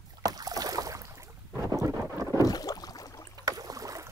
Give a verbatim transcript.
(no speech)